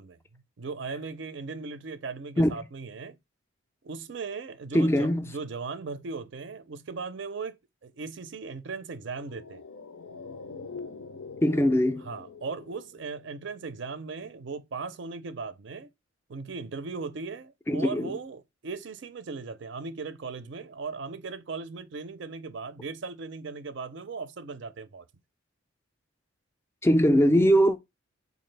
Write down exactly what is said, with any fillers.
जो I M A के Indian military academy के साथ में ही है, उसमें जो जव, जो जवान भर्ती होते हैं उसके बाद में वो एक ए सी सी एंट्रेंस एग्जाम देते हैं। ठीक है भाई। हाँ, और उस एंट्रेंस एग्जाम में वो पास होने के बाद में उनकी इंटरव्यू होती है और वो ए सी सी में चले जाते हैं, आर्मी कैडेट कॉलेज में, और आर्मी कैडेट कॉलेज में ट्रेनिंग करने के बाद डेढ़ साल ट्रेनिंग करने के बाद में वो अफसर बन जाते हैं फौज में। ठीक है जी।